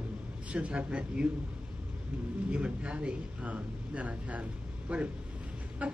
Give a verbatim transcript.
Since I've met you, you and Patty, um, then I've had quite a